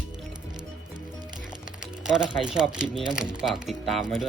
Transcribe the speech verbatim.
ก็ถ้าใครชอบคลิปนี้นะผมฝากติดตามไว้ด้วย